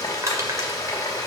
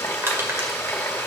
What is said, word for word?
(no speech)